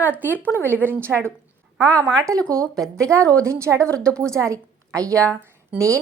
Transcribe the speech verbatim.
తీర్పును వెలువరించాడు. ఆ మాటలకు పెద్దగా రోధించాడు వృద్ధ పూజారి. అయ్యా, నేను